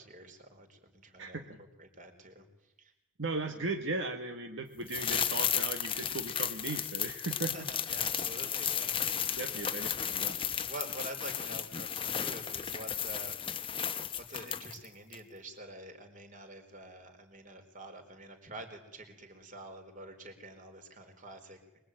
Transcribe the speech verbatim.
year, so I've I've been trying to incorporate that too. No, that's good. Yeah, I mean, I mean, look, we're doing this talk now, and you just told me something new, so Yeah, absolutely. Yeah. definitely a benefit from that. What what I'd like to know from from you is, is what uh, what's an interesting Indian dish that I, I may not have uh, I may not have thought of. I mean, I've tried the chicken tikka masala, the butter chicken, all this kind of classic